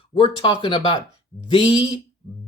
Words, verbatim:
We're talking about the